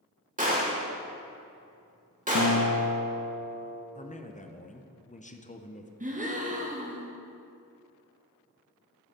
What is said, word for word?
Her manner that morning, when she told him of